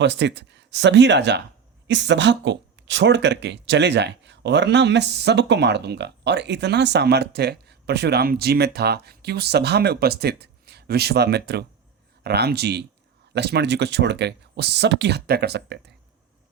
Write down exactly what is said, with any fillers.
उपस्थित सभी राजा इस सभा को छोड़ करके चले जाएं, वरना मैं सबको मार दूंगा। और इतना सामर्थ्य परशुराम जी में था कि उस सभा में उपस्थित विश्वामित्र, राम जी, लक्ष्मण जी को छोड़कर वो सबकी हत्या कर सकते थे।